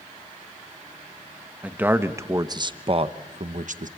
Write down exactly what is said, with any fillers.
I darted towards the spot from which the